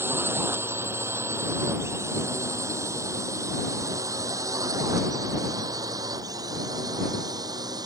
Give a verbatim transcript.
(no speech)